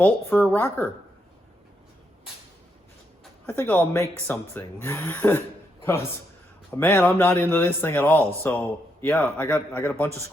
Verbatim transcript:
bolt for a rocker. I think I'll make something because, man, I'm not into this thing at all. So yeah, I got I got a bunch of